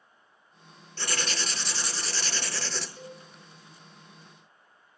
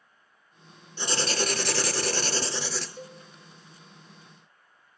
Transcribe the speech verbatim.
(no speech)